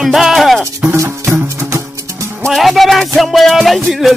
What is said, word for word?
Moya da sembo ya la